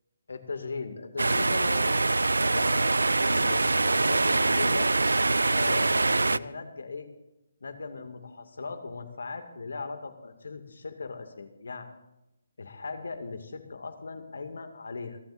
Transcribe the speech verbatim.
التشغيل التشغيل هي ناتجه ايه؟ ناتجه من متحصلات ومنفعات اللي لها علاقه بانشطه الشركه الرئيسيه، يعني الحاجه اللي الشركه اصلا قايمه عليها.